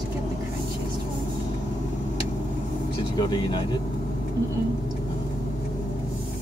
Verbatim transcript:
To get the crunchiest one. Did you go to United? Mm-mm.